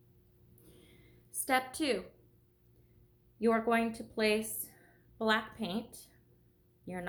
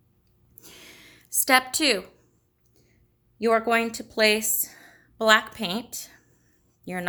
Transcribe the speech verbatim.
Step two, you are going to place black paint. You're